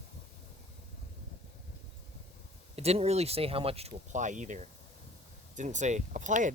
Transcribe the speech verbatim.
It didn't really say how much to apply either. It didn't say, apply a